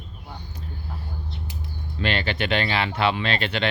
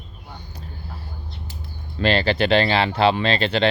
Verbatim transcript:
แม่ก็จะได้งานทำแม่ก็จะได้